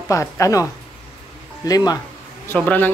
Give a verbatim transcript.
Pat, ano? Lima. Sobra ng